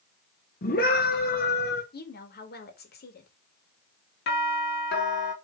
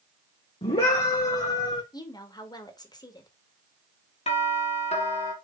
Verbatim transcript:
No! You know how well it succeeded.